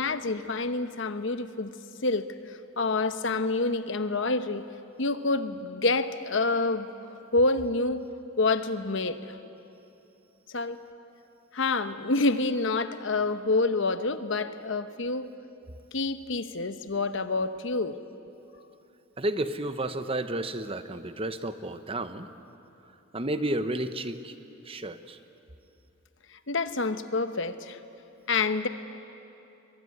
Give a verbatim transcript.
Imagine finding some beautiful silk or some unique embroidery. You could get a whole new wardrobe made. Sorry. Ha, maybe not a whole wardrobe, but a few key pieces. What about you? I think a few versatile dresses that can be dressed up or down, and maybe a really chic shirt. That sounds perfect. And